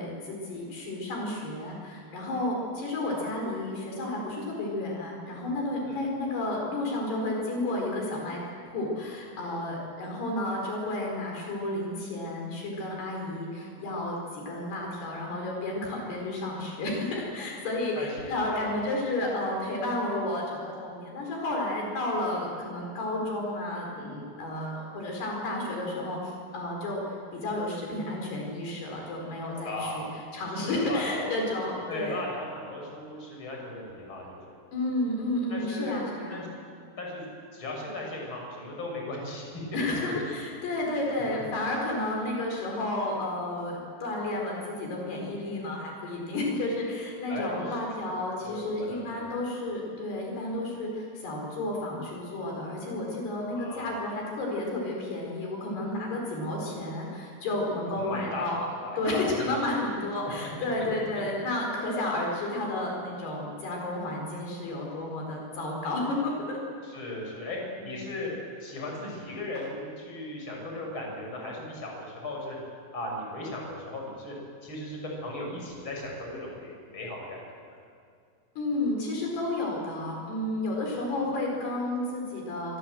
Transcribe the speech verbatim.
自己去上学。然后其实我家离学校还不是特别远，然后那个那那个路上就会经过一个小卖铺，呃，然后呢，就会拿出零钱去跟阿姨要几根辣条，然后就边啃边去上学。所以呃，感觉就是呃陪伴了我整个童年。但是后来到了可能高中啊，嗯呃或者上大学的时候，呃就比较有食品安全意识了，就没有再去啊，尝试对，辣条这种，对，辣对。条可能出食品安全问题哈，就是。嗯嗯嗯，是但是呀是呀。但是但是只要身材健康，什么都没关系，就是对对对，反而可能那个时候，呃，锻炼了自己的免疫力呢，还不一定。就是那哎，种辣是，条，其实一般都是对，一般都是小作坊去做的，而且我记得那个价格还特别特别便宜，我可能拿个几毛钱就能够就买一大买到，对，箱是吧？就能买很多。对对对，那可想而知它的那种加工环境是有多么的糟糕。是是，哎，你是喜欢自己一个人去享受那种感觉呢？还是你小的时候是啊，你回想的时候，你是其实是跟朋友一起在享受那种美美好的感觉呢？嗯，其实都有的。嗯，有的时候会跟自己的